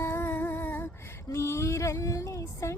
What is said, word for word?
ನೀರಲ್ಲಿ